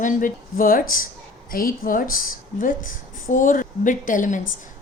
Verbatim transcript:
seven bit words, eight words with four bit elements.